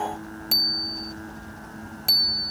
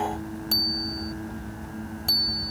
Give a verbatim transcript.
(no speech)